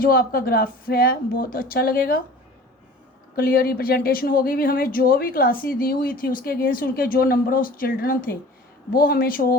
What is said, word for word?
जो आपका ग्राफ है बहुत अच्छा लगेगा, क्लियर रिप्रेजेंटेशन होगी भी। हमें जो भी क्लासेस दी हुई थी उसके अगेंस्ट उनके जो नंबर ऑफ चिल्ड्रन थे वो हमें शो